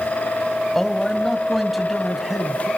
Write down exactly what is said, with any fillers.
Oh, I'm not going to do it head